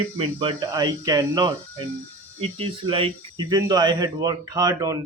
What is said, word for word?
equipment, but I cannot. And it is like, even though I had worked hard on